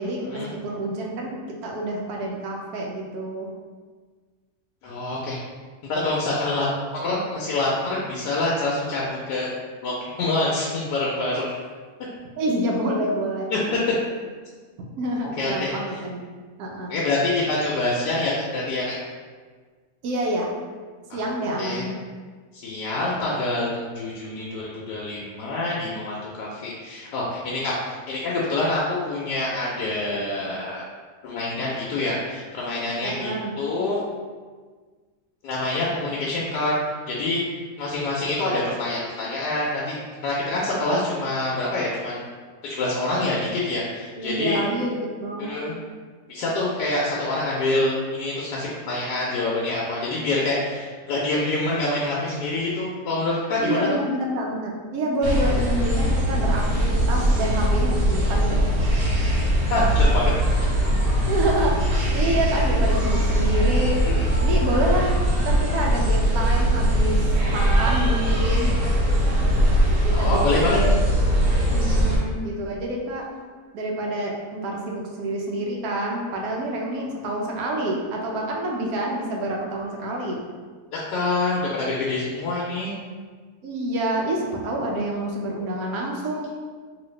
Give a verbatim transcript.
Jadi meskipun hujan kan kita udah pada di kafe gitu. Oh, oke. Entar kalau misalkan laper, masih laper bisalah kita langsung cabut ke Blok M langsung bareng-bareng. Iya, boleh boleh. Oke oke. Gampang itu, heeh. Oke, berarti kita coba siang ya, Kak, berarti ya, Kak? Iya iya, siang deh aman. Oke. Siang tanggal tujuh Juni dua ribu dua puluh lima di Mematu Cafe. Oh, ini Kak, ini kan kebetulan aku punya ada permainan gitu ya. Permainannya Heeh. itu namanya communication card. Jadi masing-masing itu ada pertanyaan-pertanyaan. Nanti karena kita kan sekelas cuma berapa ya? Cuman tujuh belas orang ya, dikit ya. Iya Jadi iya, dikit banget. eh, bisa tuh kayak satu orang ngambil ini terus kasih pertanyaan jawabannya apa. Jadi biar kayak nggak diam-diaman nggak main H P sendiri gitu. Kalau menurut Kakak Iya gimana? iya, bener Kak, bener. Iya boleh boleh, mendingan kita beraktivitas dan H P-nya disimpan gitu. Hah, bener banget. Iya kan, daripada sibuk sendiri. Ini boleh lah, ntar kita ada game time habis makan mungkin. Oh, boleh banget. Mhm, gitu aja deh Kak, daripada entar sibuk sendiri-sendiri kan, padahal ini reuni setahun sekali atau bahkan lebih kan, bisa berapa tahun sekali. Ya kan, udah pada gede-gede semua ini. Iya, ih siapa tahu ada yang mau sebar undangan langsung.